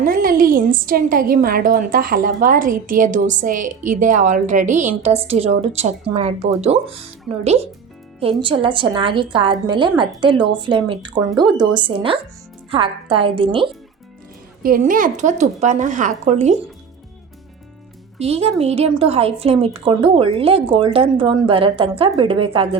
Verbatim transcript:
ಚಾನಲ್ನಲ್ಲಿ ಇನ್ಸ್ಟೆಂಟಾಗಿ ಮಾಡುವಂಥ ಹಲವಾರು ರೀತಿಯ ದೋಸೆ ಇದೆ ಆಲ್ರೆಡಿ. ಇಂಟ್ರೆಸ್ಟ್ ಇರೋರು ಚೆಕ್ ಮಾಡ್ಬೋದು. ನೋಡಿ, ಹೆಂಚೆಲ್ಲ ಚೆನ್ನಾಗಿ ಕಾದ್ಮೇಲೆ ಮತ್ತೆ ಲೋ ಫ್ಲೇಮ್ ಇಟ್ಕೊಂಡು ದೋಸೆನ ಹಾಕ್ತಾ ಇದ್ದೀನಿ. ಎಣ್ಣೆ ಅಥವಾ ತುಪ್ಪನ ಹಾಕ್ಕೊಳ್ಳಿ. ಈಗ ಮೀಡಿಯಮ್ ಟು ಹೈ ಫ್ಲೇಮ್ ಇಟ್ಕೊಂಡು ಒಳ್ಳೆ ಗೋಲ್ಡನ್ ಬ್ರೌನ್ ಬರೋ ತನಕ ಬಿಡಬೇಕಾಗುತ್ತೆ.